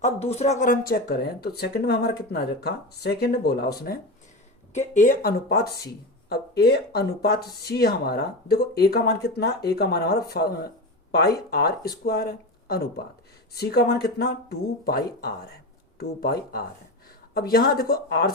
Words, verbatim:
अब दूसरा अगर हम चेक करें तो सेकंड में हमारा कितना रखा, सेकंड बोला उसने कि ए अनुपात सी। अब ए अनुपात सी हमारा देखो ए का मान कितना, ए का मान हमारा पाई आर स्क्वायर है, अनुपात सी का मान कितना टू पाई आर है, टू पाई आर है। अब यहां देखो आर